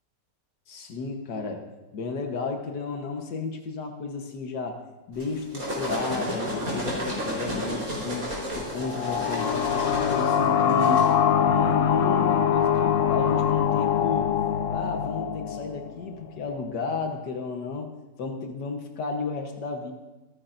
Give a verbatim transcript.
Sim, cara, bem legal. E querendo ou não, se a gente fizer uma coisa assim já bem estruturada, que a gente tiver direitinho onde você entra, essas coisas assim, e, e não uma coisa que a gente não tem por, ah, vamos ter que sair daqui porque é alugado, querendo ou não, vamos ter, vamos ficar ali o resto da vida.